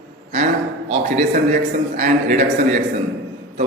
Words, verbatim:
Oxidation reaction and reduction reaction. तो